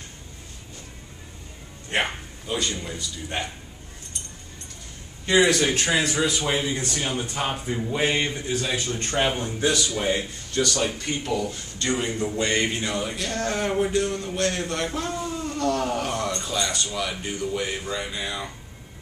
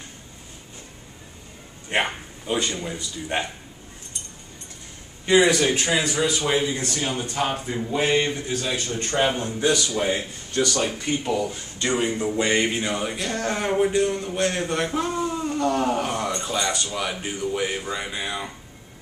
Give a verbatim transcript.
Yeah, ocean waves do that. Here is a transverse wave. You can see on the top the wave is actually traveling this way, just like people doing the wave, you know, like, yeah, we're doing the wave, like, ah, class-wide do the wave right now.